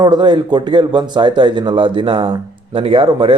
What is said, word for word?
ನೋಡಿದ್ರೆ ಇಲ್ಲಿ ಕೊಟ್ಟಿಗೆಯಲ್ಲಿ ಬಂದು ಸಾಯ್ತಾ ಇದ್ದೀನಲ್ಲ ದಿನ, ನನಗೆ ಯಾರು ಮರ್ಯಾದೆ